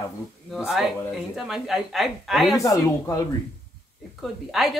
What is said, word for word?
have no, I, anytime I, I, I, I maybe it's a local breed. It could be. I just